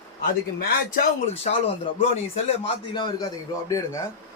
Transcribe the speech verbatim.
அதுக்கு மேட்சாக உங்களுக்கு ஷால் வந்துடும் ப்ரோ. நீங்கள் செல்லை மாற்றிலாம் இருக்காதீங்க ப்ரோ, அப்படியே எடுங்க.